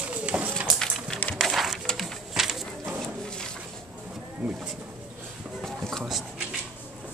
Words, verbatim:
Wait. Cost.